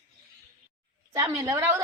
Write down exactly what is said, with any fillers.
સામે લવરાવ